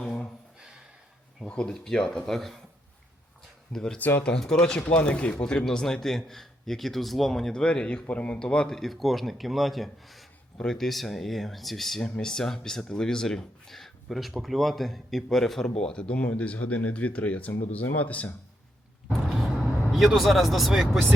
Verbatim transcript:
Виходить п'ята, так? Дверцята. Коротше, план який? Потрібно знайти, які тут зломані двері, їх поремонтувати і в кожній кімнаті пройтися і ці всі місця після телевізорів перешпаклювати і перефарбувати. Думаю, десь години дві-три я цим буду займатися. Їду зараз до своїх постійних